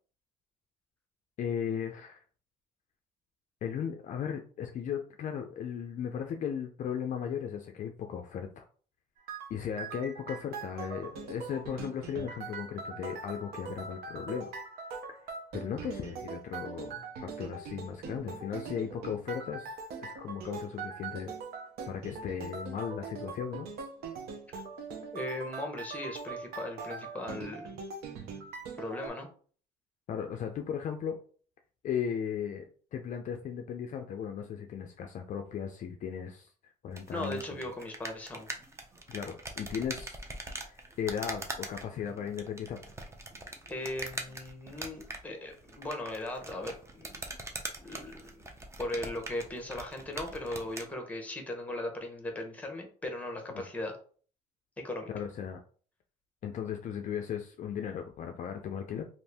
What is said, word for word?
Eh, el, un- a ver, es que yo, claro, el- me parece que el problema mayor es ese, que hay poca oferta. Y si aquí hay poca oferta, eh, ese, por ejemplo, sería un ejemplo concreto de algo que agrava el problema. Pero no te sé decir otro factor así más grande. Al final, si hay poca oferta, es, es como causa suficiente para que esté mal la situación, ¿no? Eh, hombre, sí, es principal, el principal problema, ¿no? Claro, o sea, tú, por ejemplo, eh, te planteaste independizarte. Bueno, no sé si tienes casa propia, si tienes cuarenta No, de años hecho o... vivo con mis padres aún. Claro, y tienes edad o capacidad para independizarte. Eh, mm, eh, bueno, edad, a ver, por el- lo que piensa la gente no, pero yo creo que sí tengo la edad para independizarme, pero no la Mm. capacidad Claro, económica. o sea, entonces tú si tuvieses un dinero para pagarte un alquiler.